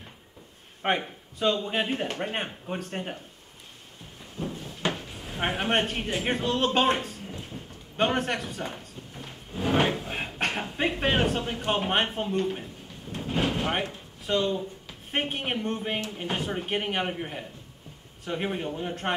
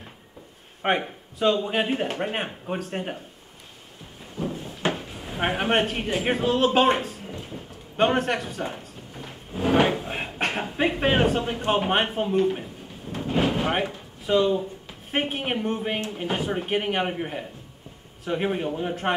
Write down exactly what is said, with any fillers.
All right, so we're going to do that right now. Go ahead and stand up. All right, I'm going to teach you. Here's a little bonus. Bonus exercise. All right, big fan of something called mindful movement. All right, so thinking and moving and just sort of getting out of your head. So here we go. We're going to try